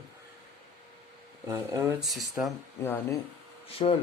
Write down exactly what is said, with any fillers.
Ee, evet sistem yani şöyle.